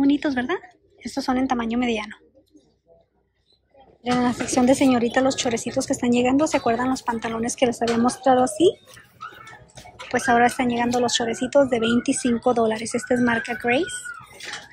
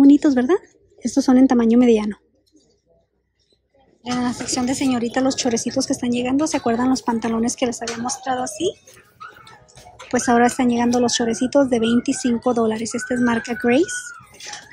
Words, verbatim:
Bonitos, ¿verdad? Estos son en tamaño mediano. En la sección de señorita, los chorecitos que están llegando, ¿se acuerdan los pantalones que les había mostrado así? Pues ahora están llegando los chorecitos de veinticinco dólares. Este es marca Grace.